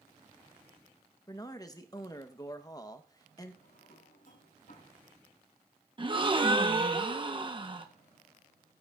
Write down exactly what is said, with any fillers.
Bernard is the owner of Gore Hall, and...